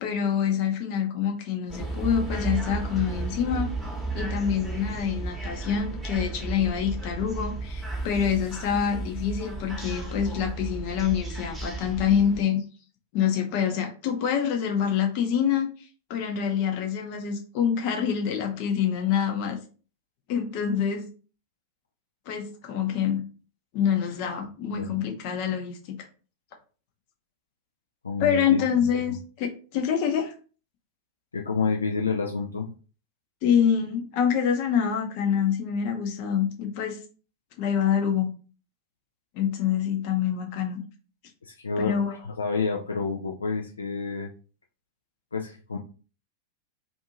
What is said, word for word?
pero esa al final como que no se pudo, pues ya estaba como muy encima. Y también una de natación, que de hecho la iba a dictar Hugo, pero esa estaba difícil porque pues la piscina de la universidad para tanta gente no se puede. O sea, tú puedes reservar la piscina, pero en realidad reservas es un carril de la piscina nada más. Entonces, pues como que no nos daba, muy complicada la logística. Como Pero difícil. entonces, ¿qué, qué, qué, qué? qué? Que como difícil el asunto. Sí, aunque esa sonaba bacana, sí me hubiera gustado. Y pues la iba a dar Hugo, entonces sí, también bacano. Es que Pero no, bueno, no sabía, pero Hugo, pues que, pues que